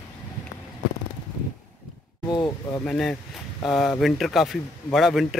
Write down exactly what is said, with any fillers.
वो आ, मैंने आ, विंटर काफ़ी बड़ा विंटर